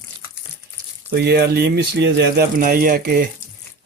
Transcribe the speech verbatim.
तो ये हलीम इसलिए ज़्यादा बनाई है कि